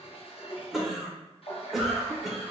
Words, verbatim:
(no speech)